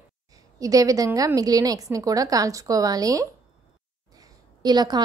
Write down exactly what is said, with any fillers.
ఇదే విధంగా మిగిలిన ఎగ్స్ని కూడా కాల్చుకోవాలి. ఇలా